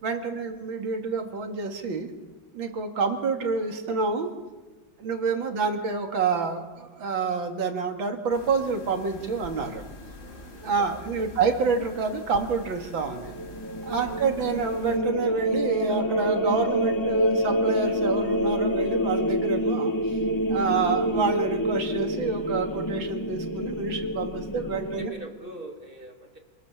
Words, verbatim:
వెంటనే ఇమ్మీడియేట్‌గా ఫోన్ చేసి, "నీకు కంప్యూటర్ ఇస్తున్నాము. నువ్వేమో దానికి ఒక ఆహ్, దాన్నేమంటారు ప్రపోజల్ పంపించు" అన్నారు. ఆ! "నీకు టైప్‌రైటర్ కాదు కంప్యూటర్ ఇస్తామని." అంటే నేను వెంటనే వెళ్ళి అక్కడ గవర్నమెంట్ సప్లయర్స్ ఎవరున్నారో వెళ్ళి వాళ్ళ దగ్గరేమో ఆహ్, వాళ్ళని రిక్వెస్ట్ చేసి ఒక కొటేషన్ తీసుకొని మనిషిని పంపిస్తే అంటే వెంటనే మీరప్పుడు